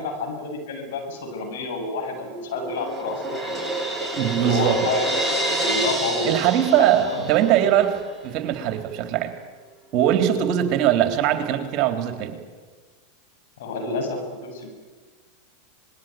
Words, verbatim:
حد بيتكلم بقى قصه دراميه وواحد مش عارف يلعب خلاص. الحريفه، طب انت ايه رايك في فيلم الحريفه بشكل عام؟ وقول لي شفت الجزء الثاني ولا لا، عشان عندي كلام كتير على الجزء الثاني. هو للاسف